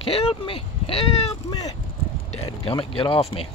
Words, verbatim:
Help me! Help me! Dadgummit, get off me.